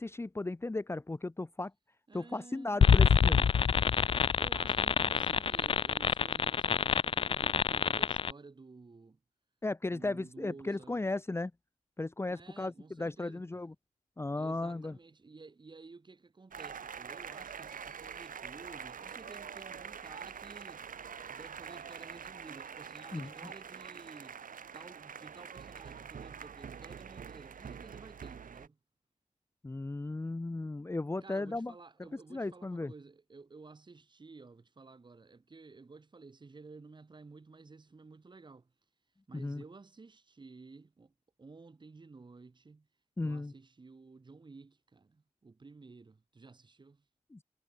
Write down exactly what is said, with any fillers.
assistir e poder entender, cara, porque eu tô, fa tô Hum, fascinado por esse filme. pô, mas eu não consegui. Eu sei mais ou menos um pouco da história do, É, porque eles do devem, é porque eles Mendoza. conhecem, né? Eles conhecem por É, causa com da história dentro do certeza. jogo. Ah, agora- Exatamente. E, a- e aí o que que acontece? Pô, eu acho que se for falar do jogo, com certeza tem algum cara que, que deve fazer a história resumida. Tipo assim, a história de tal, de tal personagem, que nem você fez, a história do Mendoza. Com certeza vai ter, entendeu? Hum, eu vou Cara, eu até vou dar te uma. falar, Até eu, eu vou pesquisar te isso falar pra me uma ver. coisa. Eu, eu assisti, ó, vou te falar agora. É porque, igual eu te falei, esse gênero não me atrai muito, mas esse filme é muito legal. Mas Uhum, eu assisti o- ontem de noite, eu uhum. assisti o John Wick, cara. O primeiro. Tu já assistiu?